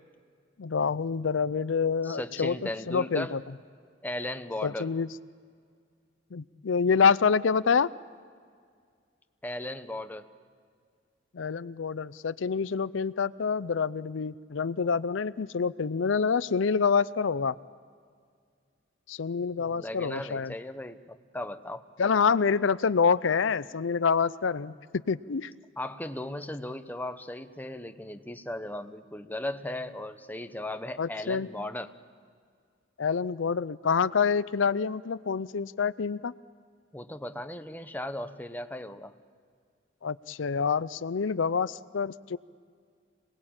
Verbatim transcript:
राहुल द्रविड़। अच्छा वो सचिन तो स्लो तेंदुलकर, खेलता था। Allan Border. सचिन भी। ये ये लास्ट वाला क्या बताया? Allan Border. Elon Gordon. Sachin भी स्लो खेलता था, द्रविड़ भी। रन तो ज्यादा बना लेकिन स्लो खेलता। मुझे लगा सुनील गावस्कर होगा। सुनील गावस्कर लगना होगा नहीं शायद। चाहिए भाई, पक्का बताओ। चल हाँ, मेरी तरफ से लॉक है, सुनील गावस्कर है। आपके दो में से दो ही जवाब सही थे, लेकिन ये तीसरा जवाब बिल्कुल गलत है और सही जवाब है अच्छा। Allan Border. एलन गॉर्डन कहाँ का ये खिलाड़ी है, मतलब कौन सी उसका है टीम का? वो तो पता नहीं, लेकिन शायद ऑस्ट्रेलिया का ही होगा। अच्छा यार, सुनील गावस्कर जो